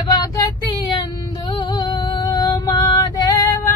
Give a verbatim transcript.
ಭಗತಿಯೆಂದು